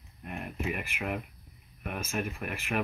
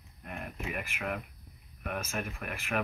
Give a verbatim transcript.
and three X drive, uh, side display X drive.